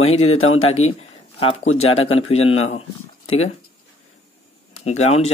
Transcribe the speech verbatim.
वहीं दे देता हूँ ताकि आपको ज़्यादा कन्फ्यूजन ना हो। ठीक है, ग्राउंड